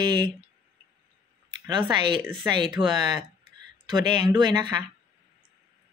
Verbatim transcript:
เราใส่ใส่ถั่วถั่วแดงด้วยนะคะ